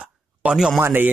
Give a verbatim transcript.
oni o mane